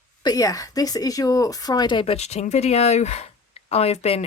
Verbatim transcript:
But yeah, this is your Friday budgeting video. I've been